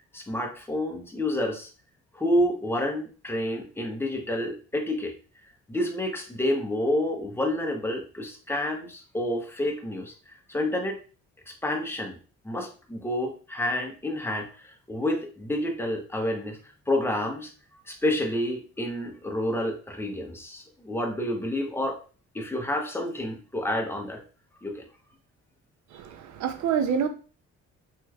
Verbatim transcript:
smartphones users who weren't trained in digital etiquette. This makes them more vulnerable to scams or fake news. So, internet expansion must go hand in hand with digital awareness programs, especially in rural regions. What do you believe, or if you have something to add on that, you can. Of course, you know,